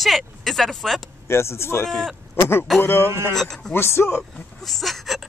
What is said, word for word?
Shit, is that a flip? Yes, it's what flippy. Up? What up? What's up? What's up?